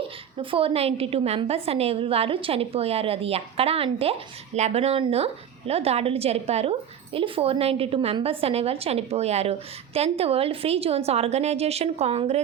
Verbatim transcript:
Four ninety two members అనేవారు చనిపోయారు. అది ఎక్కడ అంటే లెబనాన్లో దాడులు జరిపారు. వీళ్ళు ఫోర్ నైంటీ టూ మెంబర్స్ అనేవారు చనిపోయారు. Tenth world free Jones organisation Congress